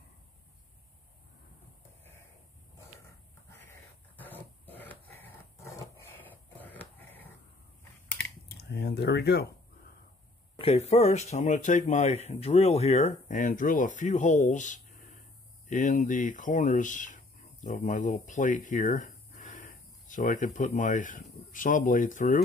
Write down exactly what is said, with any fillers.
And there we go. Okay, first I'm going to take my drill here and drill a few holes in the corners of my little plate here so I can put my saw blade through.